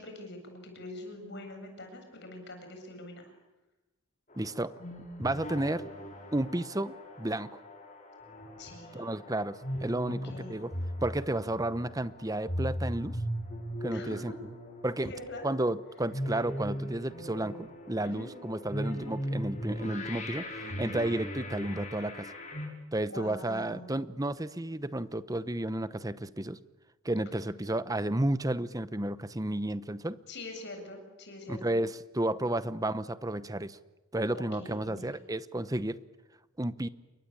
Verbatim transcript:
porque dice como que tú eres sus buenas ventanas, porque me encanta que esté iluminado. Listo. Vas a tener un piso blanco. Sí. Tonos claros. Es lo único que te digo. Porque te vas a ahorrar una cantidad de plata en luz que no tiene sentido. Porque cuando, cuando, claro, cuando tú tienes el piso blanco, la luz, como estás en el último, en el, en el último piso, entra directo y te alumbra toda la casa. Entonces tú vas a... Tú, no sé si de pronto tú has vivido en una casa de tres pisos, que en el tercer piso hace mucha luz y en el primero casi ni entra el sol. Sí, es cierto. Sí, es cierto. Entonces tú aprobas, vamos a aprovechar eso. Entonces lo primero que vamos a hacer es conseguir un, pi,